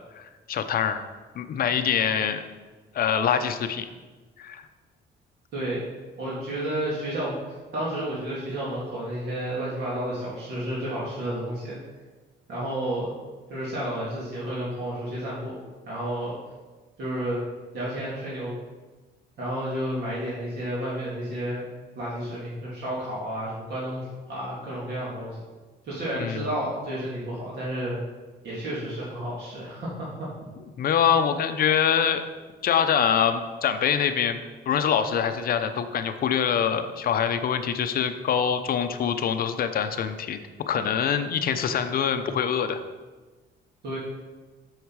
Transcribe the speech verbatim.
小摊儿，买一点呃垃圾食品。对，我觉得学校当时我觉得学校门口那些乱七八糟的小吃是最好吃的东西。然后就是下了晚自习会跟朋友出去散步，然后就是聊天吹牛，然后就买一点那些外面的那些垃圾食品，就是烧烤啊、什么关东煮啊，各种各样的东西。就虽然知嗯，道对身体不好，但是也确实是很好吃。没有啊，我感觉家长啊长辈那边，不论是老师还是家长，都感觉忽略了小孩的一个问题，就是高中、初中都是在长身体，不可能一天吃三顿不会饿的。对，